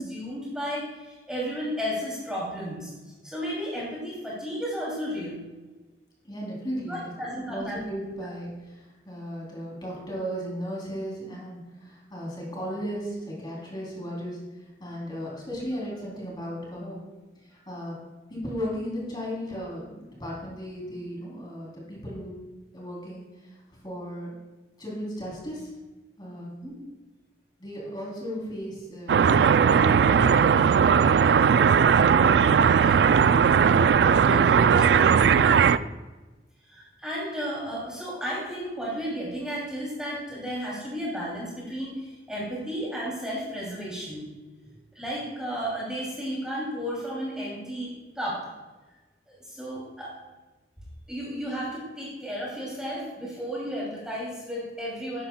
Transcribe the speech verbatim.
consumed by everyone else's problems. So maybe empathy fatigue is also real. Yeah, definitely. But it It's doesn't come also that lived by uh, the doctors and nurses and uh, psychologists, psychiatrists who are just, and uh, especially I read something about uh, uh, people working in the child uh, department, the the you know uh, the people who are working for children's justice. Uh, they also face uh, And uh, uh, so I think what we're getting at is that there has to be a balance between empathy and self preservation. Like uh, they say, you can't pour from an empty cup. So uh, you, you have to take care of yourself before you empathize with everyone